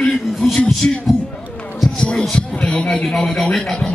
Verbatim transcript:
Usiku sasa, wewe usiku utaonaje? Na wagaweka